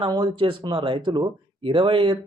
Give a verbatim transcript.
నమోదు చేసుకున్న రైతులు ఇరవై